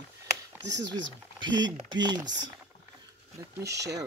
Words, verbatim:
This is with big beans. Let me share.